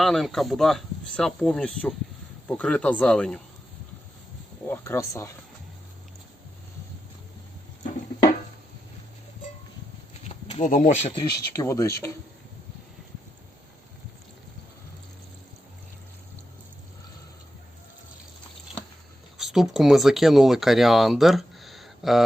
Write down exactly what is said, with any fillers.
Янинка буде вся повністю покрита зеленю. О, краса! Додамо ще трішечки водички. В ступку ми закинули коріандр.